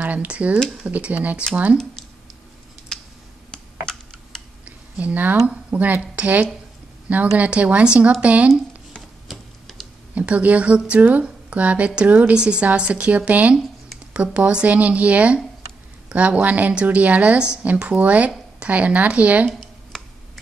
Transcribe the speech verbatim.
bottom two, we'll get to the next one. And now we're gonna take now we're gonna take one single pin and put your hook through, grab it through. This is our secure pin. Put both ends in here, grab one end through the others and pull it, tie a knot here.